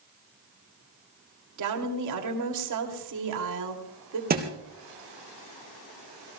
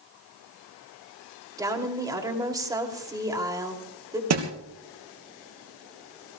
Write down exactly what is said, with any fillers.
Down in the uttermost South Sea Isle lived